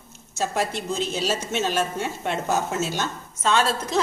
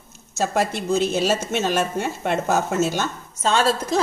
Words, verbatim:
சப்பாத்தி பூரி எல்லாத்துக்குமே நல்லா இருக்குங்க. இப்போ அடுப்பு ஆஃப் பண்ணிடலாம். சாதத்துக்கு